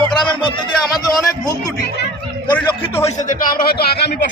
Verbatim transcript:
প্রোগ্রামের মধ্যে দিয়ে আমাদের অনেক ভুল ত্রুটি পরিলক্ষিত হয়েছে, যেটা আমরা হয়তো আগামী